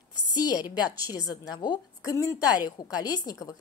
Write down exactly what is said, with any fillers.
Все, ребят, через одного в комментариях у Колесниковых